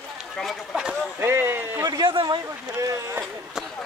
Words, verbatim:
कूद गया था, मैं कूद गया।